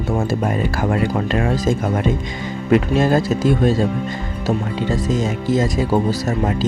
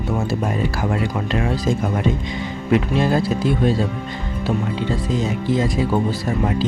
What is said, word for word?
তোমাদের বাইরে খাবারের কন্টেনার হয় সেই খাবারেই পিটুনিয়া গাছ এতেই হয়ে যাবে। তো মাটিটা সেই একই আছে, গোবর সার মাটি